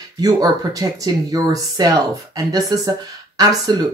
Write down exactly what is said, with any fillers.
You are protecting yourself. And this is a absolute